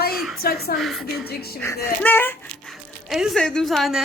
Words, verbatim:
Ay trak sahnesi gelecek şimdi. Ne? En sevdiğim sahne.